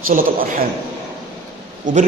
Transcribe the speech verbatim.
صلة الأرحام وبر